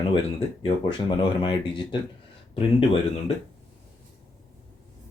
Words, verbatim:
ആണ് വരുന്നത്. യോ പോർഷൻ മനോഹരമായ ഡിജിറ്റൽ പ്രിൻ്റ് വരുന്നുണ്ട്.